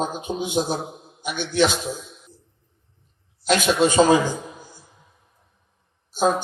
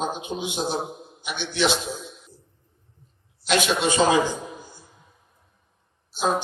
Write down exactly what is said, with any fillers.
আমাকে চল্লিশ হাজার আগে দিয়ে আসতে হবে, আইসা করে সময় নেই। কারণ